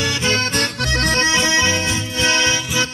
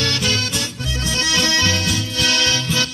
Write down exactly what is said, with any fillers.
(no speech)